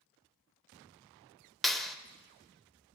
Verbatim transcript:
(no speech)